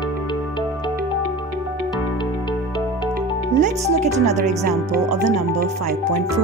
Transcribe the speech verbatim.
Let's look at another example of the number five point four.